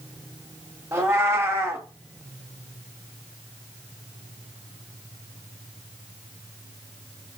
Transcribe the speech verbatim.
(no speech)